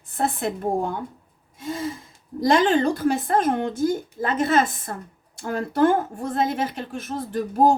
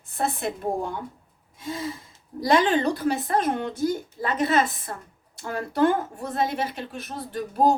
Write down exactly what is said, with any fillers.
Ça, c'est beau, hein. Là, l'autre message, on nous dit la grâce. En même temps, vous allez vers quelque chose de beau.